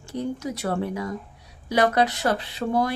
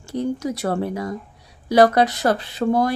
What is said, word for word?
কিন্তু জমে না। লকার সব সময়